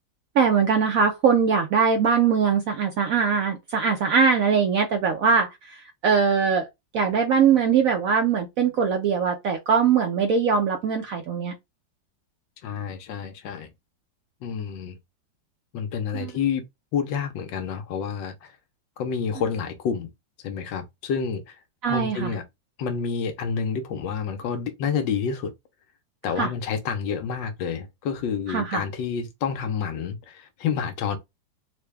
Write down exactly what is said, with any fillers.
แปลกเหมือนกันนะคะ คนอยากได้บ้านเมืองสะอาดสะอาด สะอาดสะอ้าน อะไรอย่างเงี้ย แต่แบบว่า เอ่อ อยากได้บ้านเมืองที่แบบว่าเหมือนเป็นกฎระเบียบอะ แต่ก็เหมือนไม่ได้ยอมรับเงื่อนไขตรงเนี้ย ใช่ ๆ ๆ อืม มันเป็นอะอไืรที่ม พูดยากเหมือนกันเนาะ เพราะว่าก็มีใชคนหลา่ ยกลุ่ม ใช่ไหมครับ ซึ่งใชเอ่าจริคง ่ๆ อะ ะ มันมีอันหนึ่งที่ผมว่ามันก็ ด น่าจะดีที่สุด แต่คว่่าะ มันใช้ตังค์เยอะมากเลย ก็คือค่กาะ ๆ รที่ต้องทำหมันให้หมาจร